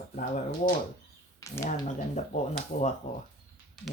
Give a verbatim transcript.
flower wall. Ayan, maganda po nakuha ko.